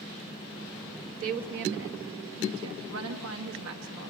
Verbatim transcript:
Stay with me a minute. He's going to run and find his maximum.